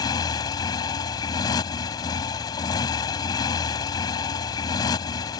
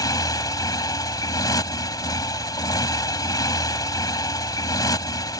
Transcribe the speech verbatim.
(no speech)